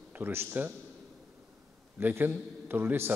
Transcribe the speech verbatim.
turishdi, lekin turli